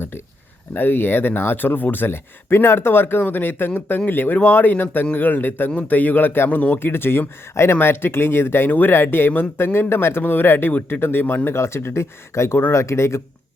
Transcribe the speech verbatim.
എന്നിട്ട് അത് ഏത് നാച്ചുറൽ ഫുഡ്സ് അല്ലേ. പിന്നെ അടുത്ത വർക്ക് നമുക്ക് തന്നെ ഈ തെങ്ങ് തെങ്ങില്ലേ ഒരുപാട് ഇനം തെങ്ങുകളുണ്ട്. തെങ്ങും തെയ്യുകളൊക്കെ നമ്മൾ നോക്കിയിട്ട് ചെയ്യും. അതിനെ മരറ്റ് ക്ലീൻ ചെയ്തിട്ട് അതിന് ഒരു അടി അയിമ തെങ്ങിൻ്റെ മരത്തുമ്പോൾ ഒരു അടി വിട്ടിട്ട് എന്ത് ചെയ്യും മണ്ണ് കളച്ചിട്ടിട്ട് കൈക്കോട്ടോട് ഇളക്കിയിടേക്ക്